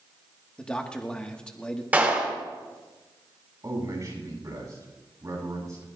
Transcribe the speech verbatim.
The doctor laughed, laid it... Oh, may she be blessed, reverenced,